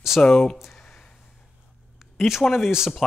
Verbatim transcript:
So each one of these supplies